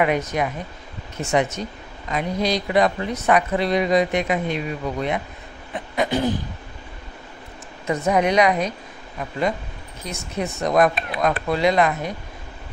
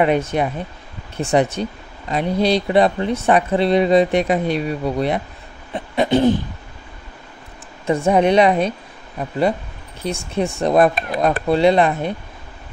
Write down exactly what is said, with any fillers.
काढायची आहे खिसाची। आणि हे इकडं आपली साखर विरघळते का हे बी बघूया। तर झालेलं आहे आपलं खिस खिस वाफ वाफवलेलं आहे।